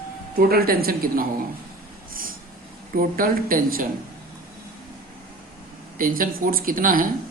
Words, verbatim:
total tension कितना होगा, total tension tension force कितना है